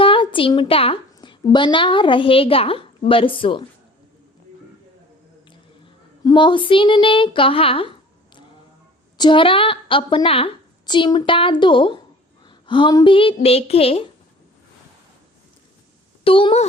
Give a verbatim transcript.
का चिमटा बना रहेगा बरसों। मोहसिन ने कहा, जरा अपना चिमटा दो, हम भी देखें तुम